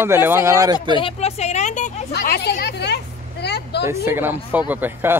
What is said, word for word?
¿Dónde le van a dar este? Por ejemplo, ese grande hace tres, tres, dos ese libras. Gran poco de pescado.